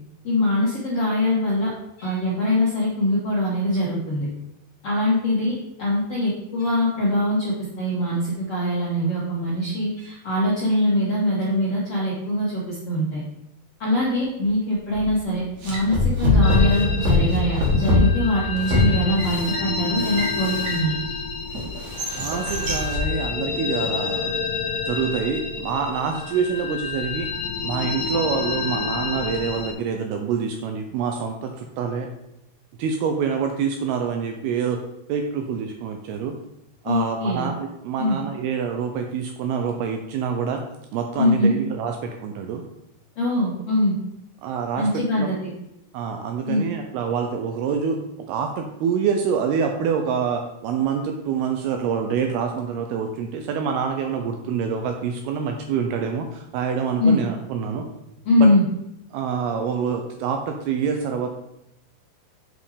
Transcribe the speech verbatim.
ఈ మానసిక గాయాల వల్ల ఆహ్, ఎవరైనా సరే కుంగిపోవడం అనేది జరుగుతుంది. అలాంటిది అంత ఎక్కువ ప్రభావం చూపిస్తాయి ఈ మానసిక గాయాలనేవి ఒక మనిషి ఆలోచనల మీద, మెదడు మీద చాలా ఎక్కువగా చూపిస్తూ ఉంటాయి. అలాగే మీకెప్పుడైనా సరే మానసిక గాయాలు జరిగాయా? జరిగితే వాటి నుంచి మీరెలా బయటపడ్డారు? ఎలా కోలుకున్నారు? మానసిక గాయాలనేవి అందరికీ జా జరుగుతాయి. మా నా సిట్యుయేషన్‌లోకొచ్చేసరికి మా ఇంట్లో వాళ్ళు, మా నాన్న వేరే వాళ్ళ దగ్గర ఏదో డబ్బులు తీసుకున్నారని చెప్పి, మా సొంత చుట్టాలే తీసుకోకపోయినా కూడా తీసుకున్నారు అని చెప్పి ఏదో ఫేక్ ప్రూఫ్‌లు తీసుకొని వచ్చారు. ఆహ్, మా ఓకే. నాన్న మా హ్మ్. నాన్న ఏ రూపాయి తీసుకున్నా, రూపాయి ఇచ్చినా కూడా మొత్తం అన్ని హుహు. డైరీలో రాసి పెట్టుకుంటాడు. ఓహ్! హ్మ్. ఆ! రాసి మంచి పెట్టుకున్నప్పుడు పద్ధతి. ఆ! అందుకని హ్మ్. అట్లా వాళ్ళతో ఒకరోజు ఒక ఆఫ్టర్ రెండు ఇయర్స్ అదే అప్పుడే ఒక 1 మంత్, రెండు మంత్స్ అట్లా వాళ్ళు డేట్ రాసుకున్న తర్వాతే వచ్చుంటే, సరే మా నాన్నకేమన్నా గుర్తుండేదో, ఒకవేళ తీసుకున్నా మర్చిపోయి ఉంటాడేమో రాయడం అనుకోని హ్మ్. నేను అనుకున్నాను. బట్ హుహు. ఆహ్, ఓ ఆఫ్టర్ మూడు ఇయర్స్ తర్వాత